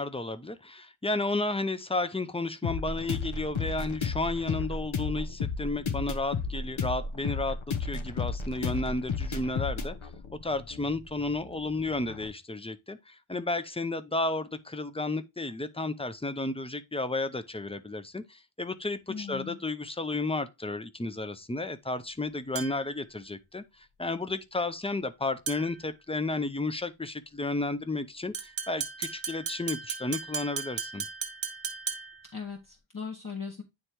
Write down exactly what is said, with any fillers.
da olabilir. Yani ona hani sakin konuşmam bana iyi geliyor veya hani şu an yanında olduğunu hissettirmek bana rahat geliyor, rahat beni rahatlatıyor gibi aslında yönlendirici cümleler de o tartışmanın tonunu olumlu yönde değiştirecektir. Hani belki seni de daha orada kırılganlık değil de tam tersine döndürecek bir havaya da çevirebilirsin. E bu tür ipuçları da Hımm. duygusal uyumu arttırır ikiniz arasında. E tartışmayı da güvenli hale getirecektir. Yani buradaki tavsiyem de partnerinin tepkilerini hani yumuşak bir şekilde yönlendirmek için belki küçük iletişim ipuçlarını kullanabilirsin. Evet, doğru söylüyorsun.